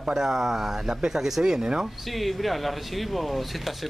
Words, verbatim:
para la pesca que se viene, ¿no? Sí, mirá, la recibimos esta semana.